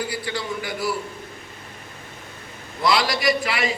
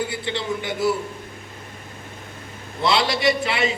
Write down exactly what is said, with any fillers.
ఉపయోగించడం ఉండదు, వాళ్ళకే చాయిస్.